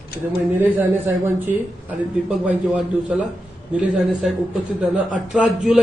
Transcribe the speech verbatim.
त्याच्यामुळे निलेश राणे साहेबांची आणि दीपकबाईंच्या वाढदिवसाला निलेश राणे साहेब उपस्थित राहणार अठरा जुलै